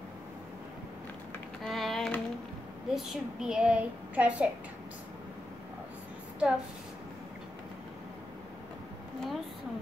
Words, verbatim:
And this should be a Triceratops stuff. There's some